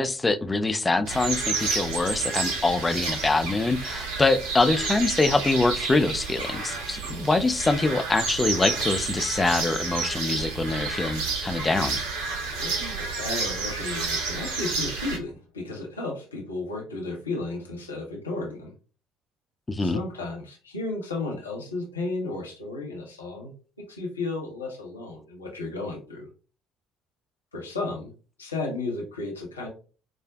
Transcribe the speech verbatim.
that really sad songs make me feel worse if I'm already in a bad mood, but other times they help me work through those feelings. Why do some people actually like to listen to sad or emotional music when they're feeling kind of down? It actually seems healing because it helps people work through their feelings instead of ignoring them. Hmm. Sometimes hearing someone else's pain or story in a song makes you feel less alone in what you're going through. For some, sad music creates a kind